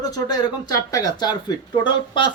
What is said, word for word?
ছোট ছোট এরকম চার টাকা চার ফিট টোটাল পাঁচ